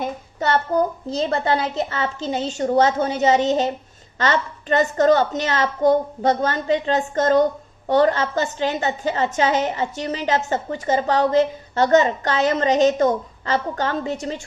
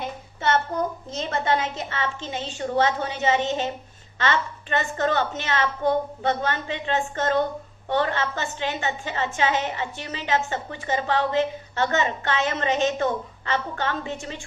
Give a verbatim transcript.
तो आपको ये बताना है कि आपकी नई शुरुआत होने जा रही है। आप ट्रस्ट करो अपने आप को, भगवान पे ट्रस्ट करो और आपका स्ट्रेंथ अच्छा है, अचीवमेंट आप सब कुछ कर पाओगे। अगर कायम रहे तो आपको काम बीच में